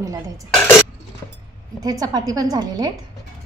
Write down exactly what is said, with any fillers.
द्यायचं. इथे चपाती पण झालेले आहेत.